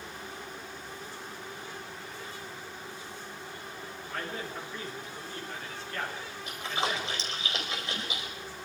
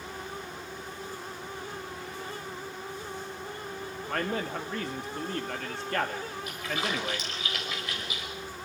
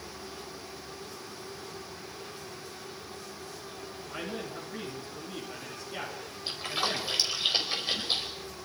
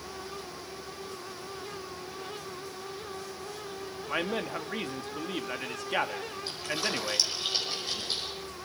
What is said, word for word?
My men have reason to believe that it is gathered. And anyway...